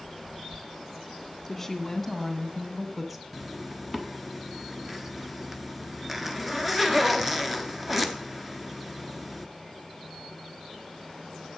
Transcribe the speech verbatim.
So she went on in her footsteps.